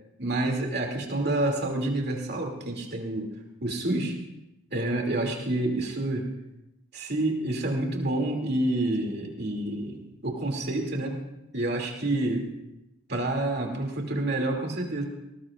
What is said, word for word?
Mas é a questão da saúde universal, que a gente tem o, o SUS, é, eu acho que isso, se, isso é muito bom e, e o conceito, né? E eu acho que para um futuro melhor, com certeza.